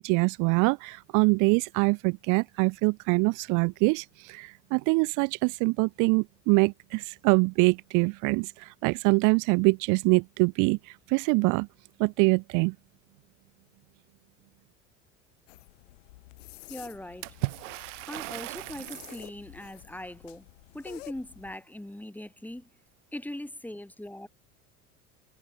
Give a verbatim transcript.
as well. On days I forget, I feel kind of sluggish. I think such a simple thing makes a big difference. Like sometimes habits just need to be visible. What do you think? You're right. I also try to clean as I go. Putting things back immediately, it really saves lot.